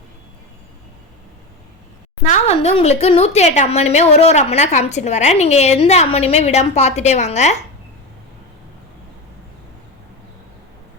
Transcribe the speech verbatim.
நான் வந்து உங்களுக்கு நூற்றி எட்டு அம்மனுமே ஒரு ஒரு அம்மனாக காமிச்சிட்டு வரேன். நீங்கள் எந்த அம்மனையுமே விடாமல் பார்த்துட்டே வாங்க.